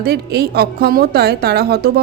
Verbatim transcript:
তাদের এই অক্ষমতায় তারা হতবাক